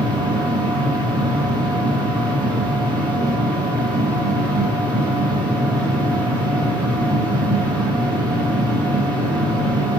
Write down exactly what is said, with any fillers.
(no speech)